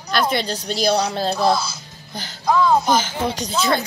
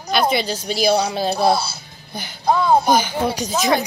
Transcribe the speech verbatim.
After this video, I'm gonna go. Oh, oh, go get the truck.